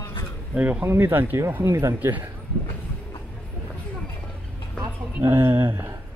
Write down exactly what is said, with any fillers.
여기 황리단길, 황리단길. 아, 저기가? 네.